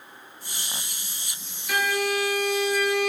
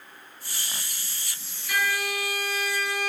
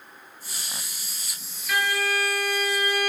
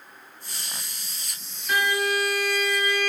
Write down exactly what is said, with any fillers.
(no speech)